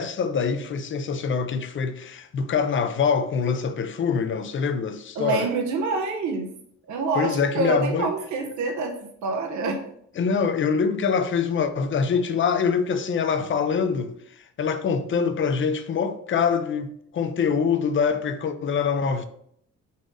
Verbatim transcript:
Essa daí foi sensacional, que a gente foi do carnaval com lança-perfume, não? Você lembra dessa história? Lembro demais. É Pois é, que lógico, minha não tem como mãe. esquecer dessa história. Não, eu lembro que ela fez uma. A gente lá, eu lembro que assim, ela falando, ela contando pra gente com o maior cara de conteúdo da época quando ela era nova.